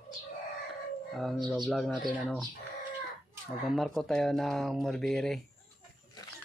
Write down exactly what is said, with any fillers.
ang vlog natin ano, magmamarko tayo ng mulberry.